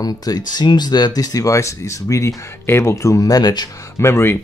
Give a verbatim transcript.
And it seems that this device is really able to manage memory